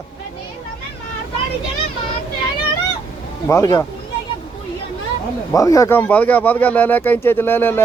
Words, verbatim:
ਵੱਧ ਗਿਆ ਵੱਧ ਗਿਆ ਕੰਮ ਵੱਧ ਗਿਆ ਵੱਧ ਗਿਆ ਲੈ ਲੈ ਕੈਂਚੇ ਚ ਲੈ ਲੈ